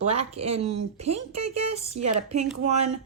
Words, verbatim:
black and pink, I guess. You got a pink one